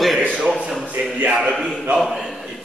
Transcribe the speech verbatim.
Adesso gli arabi, no?